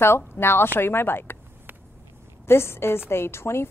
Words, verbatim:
So now I'll show you my bike. This is the twenty